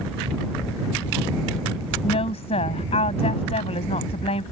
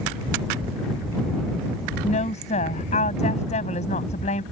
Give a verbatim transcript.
No, sir, our deaf devil is not to blame.